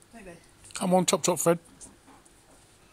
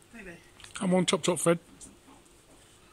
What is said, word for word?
Maybe. Come on, chop chop, Fred.